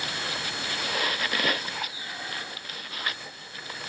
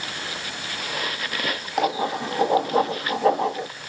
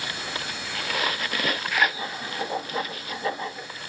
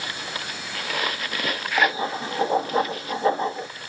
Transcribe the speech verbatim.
(no speech)